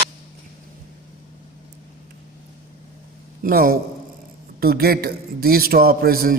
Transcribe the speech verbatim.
Now to get these two operations